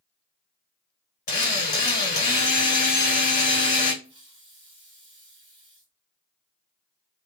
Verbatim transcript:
(no speech)